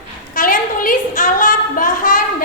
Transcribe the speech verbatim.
Kalian tulis alat, bahan,